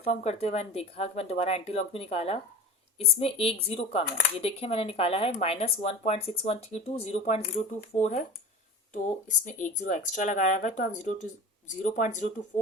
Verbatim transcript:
Confirm करते हुए मैंने देखा कि मैंने दोबारा एंटी लॉग भी निकाला, इसमें एक जीरो कम है। ये देखिए मैंने निकाला है minus one point six one three to, zero point zero to four है, तो इसमें एक जीरो एक्स्ट्रा लगाया हुआ है, तो आप zero to zero point zero to four